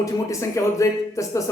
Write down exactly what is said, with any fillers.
मोठी मोठी संख्या होत जाईल तस तसं